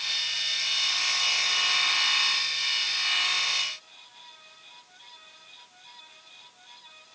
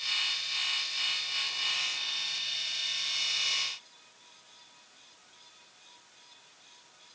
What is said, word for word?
(no speech)